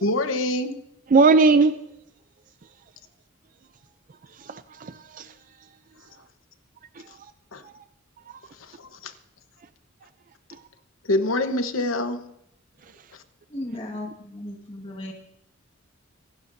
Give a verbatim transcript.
Morning. Morning. Good morning, Michelle. Morning, Val. Morning, Kimberly.